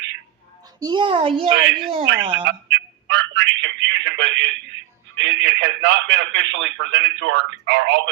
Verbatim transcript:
Yeah, yeah, so it's, yeah. Like, there's pretty confusion, but it, it it has not been officially presented to our our office.